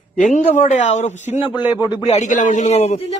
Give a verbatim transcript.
எங்க போடையா ஒரு சின்ன பிள்ளைய போட்டு இப்படி அடிக்கலாம்னு சொல்லுங்க.